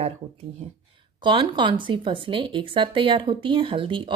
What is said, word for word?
तैयार होती हैं। कौन कौन सी फसलें एक साथ तैयार होती हैं? हल्दी